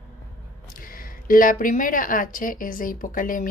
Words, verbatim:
La primera H es de hipocalemia.